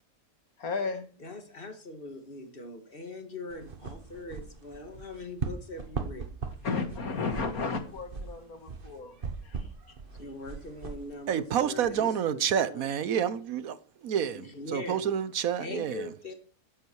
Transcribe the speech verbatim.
Hey. That's absolutely dope. And you're an author as well. How many books have you written? I'm working on number four. You're working on number Hey, post four. that joint in the chat, man. Yeah, I'm, I'm yeah. So yeah. post it in the chat. And yeah.